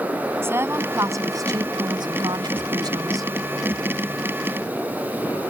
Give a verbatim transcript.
Serve on platter with stewed prawns and garnish with croutons.